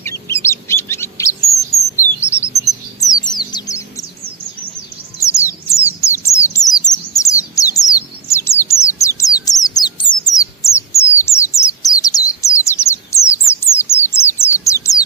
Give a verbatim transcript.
(no speech)